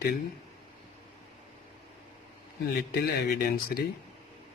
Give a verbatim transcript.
little little evidence